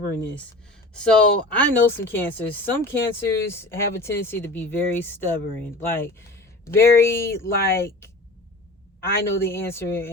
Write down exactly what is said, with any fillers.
stubbornness. So I know some cancers. Some cancers have a tendency to be very stubborn, like very like I know the answer